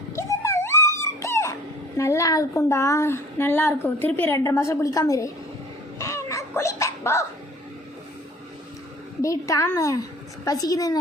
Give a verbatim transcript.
இது நல்லா இருக்கு. நல்லா இருக்கும்டா, நல்லா இருக்கும். திருப்பி ரெண்டரை மாதம் குளிக்காம இரு. நான் குளிப்பேன் போ. டே டாமு, பசிக்குதுன்னு